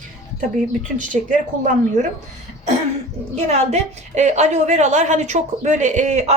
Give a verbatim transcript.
Tabii bütün çiçekleri kullanmıyorum. Genelde e, aloe veralar hani çok böyle e,